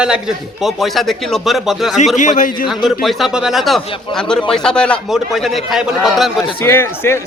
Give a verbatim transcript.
लाग जति पैसा देखि लोभरे बदला आंगर आंगर पैसा पावेला तो आंगर पैसा पावेला मोट पैसा नै खाए बोली बदनाम करछ से से